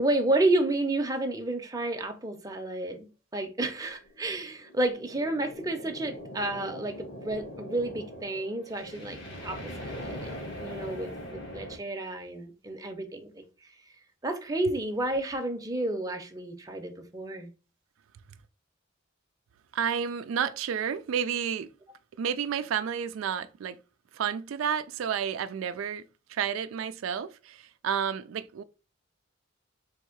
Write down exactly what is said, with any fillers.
Wait, what do you mean you haven't even tried apple salad? Like, like here in Mexico, it's such a uh like a, re a really big thing to actually like apple salad, like you know, with with lechera and and everything. Like that's crazy. Why haven't you actually tried it before? I'm not sure. Maybe maybe my family is not like fun to that, so I I've never tried it myself. Um, like